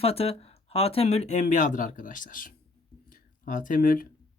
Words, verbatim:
sıfatı Hatemül Enbiya'dır arkadaşlar. Hatemül